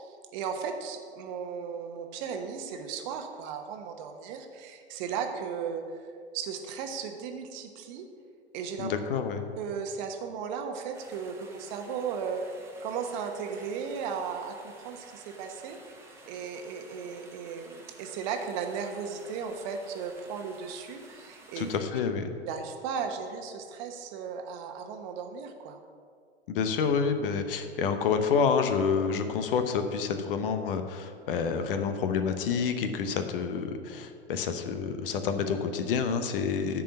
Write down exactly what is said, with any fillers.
Et en fait, mon, mon pire ennemi, c'est le soir, quoi, avant de m'endormir. C'est là que ce stress se démultiplie et j'ai l'impression D'accord, ouais. que c'est à ce moment-là, en fait, que mon cerveau euh, commence à intégrer, à, à comprendre ce qui s'est passé. Et, et, et, et, et c'est là que la nervosité, en fait, euh, prend le dessus. Et Tout à fait, oui. j'arrive pas à gérer ce stress euh, à- avant de m'endormir, quoi. Bien sûr, oui, oui, beh et encore une fois, hein, je je conçois que ça puisse être vraiment, heu, bah, réellement problématique et que ça te bah, ça te ça t'embête au quotidien, hein. C'est